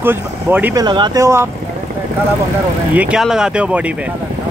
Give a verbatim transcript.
कुछ बॉडी पे लगाते हो आप? काला बंगर हो गया। ये क्या लगाते हो बॉडी पे?